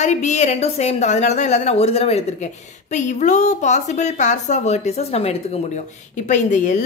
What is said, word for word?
B A ரெண்டும் same தான். அதனால தான் எல்லாத்தையும் நான் ஒரு தடவை எடுத்திருக்கேன். இப்போ இவ்வளோ பாசிபிள் பேர்ஸ் ஆஃப் வெர்டிசஸ் நம்ம எடுத்துக்க முடியும். இப்போ இந்த